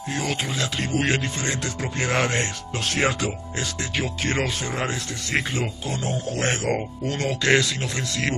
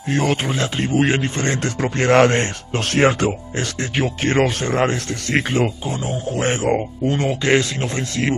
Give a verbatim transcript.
y otros le atribuyen diferentes propiedades. Lo cierto es que yo quiero cerrar este ciclo con un juego, uno que es inofensivo.